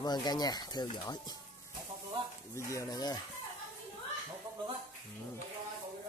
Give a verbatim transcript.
Cảm ơn cả nhà theo dõi video này nha. Ừ.